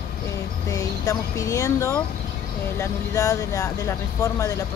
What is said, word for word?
este, y estamos pidiendo eh, la nulidad de la, de la reforma de la